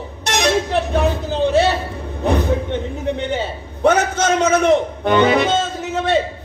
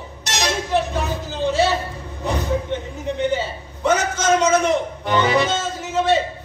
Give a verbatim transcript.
ಹೆಣ್ಣಿನ ಮೇಲೆ ಬಲಾತ್ಕಾರ ಮಾಡಲು